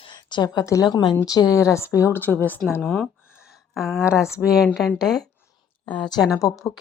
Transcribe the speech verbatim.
చపాతీలోకి మంచి రెసిపీ ఒకటి చూపిస్తున్నాను. ఆ రెసిపీ ఏంటంటే శనగపప్పు